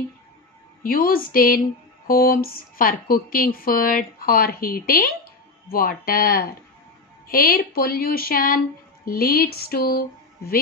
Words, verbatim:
used in homes for cooking food or heating water. Air pollution leads to